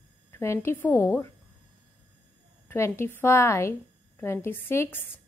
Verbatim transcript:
twenty-four, twenty-five, twenty-six,